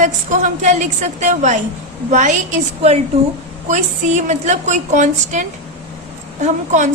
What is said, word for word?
x को हम क्या लिख सकते हैं, y, y इक्वल टू कोई c मतलब कोई कांस्टेंट, हम